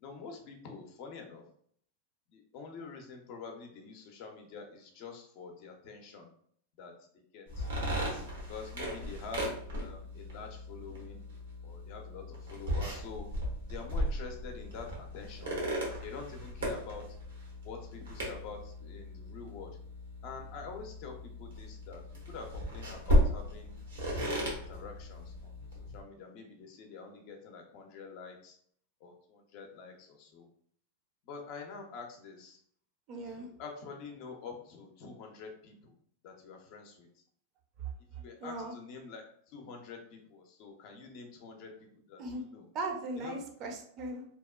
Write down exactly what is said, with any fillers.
Now, most people, funny enough, the only reason probably they use social media is just for the attention that they get. Because maybe they have um, a large following or they have a lot of followers, so they are more interested in that attention. They don't even care about what people say about in the real world. And I always tell people this, that people that complain about having interactions on social media, maybe they say they're only getting like one hundred likes or two hundred likes or so. But I now ask this, do Yeah. you actually know up to two hundred people that you are friends with? If you were asked to Wow. name like two hundred people or so, can you name two hundred people that you know? That's a You know, nice question.